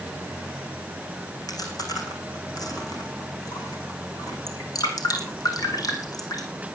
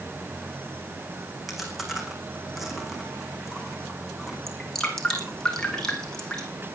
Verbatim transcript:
(no speech)